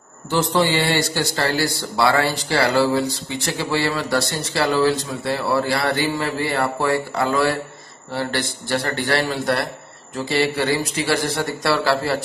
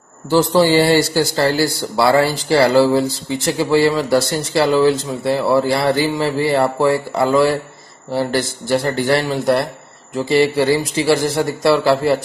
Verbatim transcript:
दोस्तों ये है इसके स्टाइलिश बारह इंच के अलॉय व्हील्स। पीछे के पहिए में दस इंच के अलॉय व्हील्स मिलते हैं और यहाँ रिम में भी आपको एक अलॉय जैसा डिजाइन मिलता है जो कि एक रिम स्टिकर जैसा दिखता है और काफी अच्छा